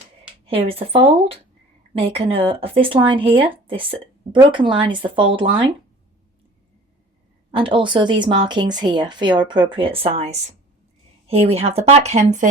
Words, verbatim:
Here is the fold. Make a note of this line here. This broken line is the fold line. And also these markings here for your appropriate size. Here we have the back hem fin.